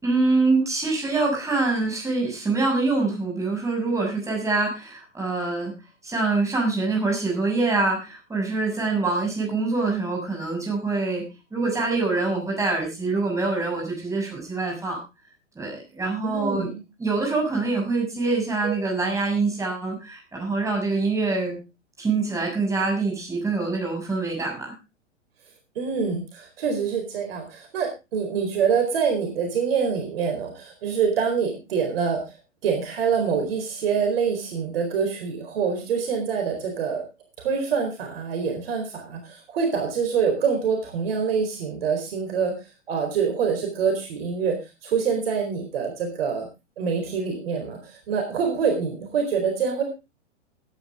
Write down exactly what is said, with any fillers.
嗯，其实要看是什么样的用途。比如说如果是在家，呃，像上学那会儿写作业啊，或者是在忙一些工作的时候，可能就会如果家里有人我会戴耳机，如果没有人我就直接手机外放。对，然后嗯。有的时候可能也会接一下那个蓝牙音箱，然后让这个音乐听起来更加立体，更有那种氛围感吧。嗯，确实是这样。那你你觉得在你的经验里面呢，就是当你点了点开了某一些类型的歌曲以后，就现在的这个推算法啊、演算法啊，会导致说有更多同样类型的新歌，呃，就或者是歌曲音乐出现在你的这个媒体里面吗？那会不会你会觉得这样会